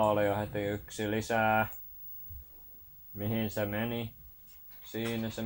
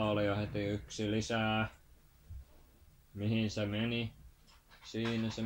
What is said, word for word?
Oli jo heti yksi lisää. Mihin se meni? Siinä se